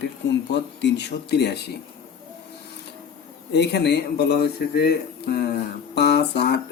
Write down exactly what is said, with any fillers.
কোন পদ তিনশো তিরাশি। এইখানে বলা হয়েছে যে পাঁচ আট